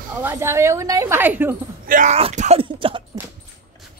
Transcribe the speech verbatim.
અવાજ આવે એવું નહીં માર્યું તારી જાત